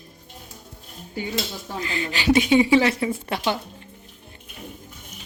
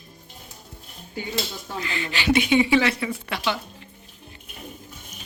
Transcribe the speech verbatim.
టీవీలో చూస్తూ ఉంటాను కదా. టీవీలో చూస్తావా?